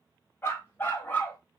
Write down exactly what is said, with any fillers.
(no speech)